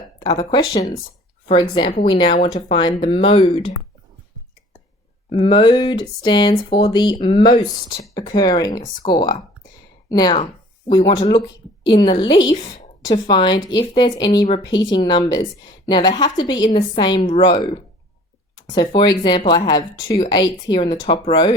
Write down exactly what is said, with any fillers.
other questions. For example, we now want to find the mode. Mode stands for the most occurring score. Now, we want to look in the leaf to find if there's any repeating numbers. Now, they have to be in the same row. So, for example, I have two eights here in the top row.